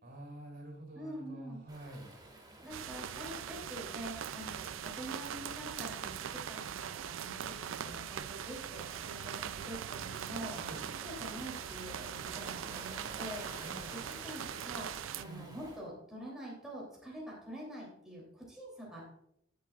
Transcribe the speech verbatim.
ああ、なるほど、なるほど。うんうん。はい。なんか、よくね、あの、大人になったって言ってたんで、あの、よくね、えっと、できて仕事がすごいっていうのも、そうじゃないっていうことがあって、あの、時間が、あの、もっと取れないと疲れが取れないっていう個人差が